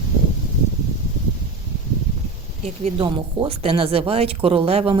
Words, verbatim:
Як відомо, хости називають королевами